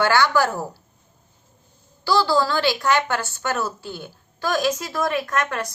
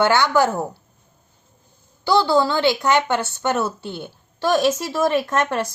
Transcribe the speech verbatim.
बराबर हो तो दोनों रेखाएं परस्पर होती है। तो ऐसी दो रेखाएं परस्पर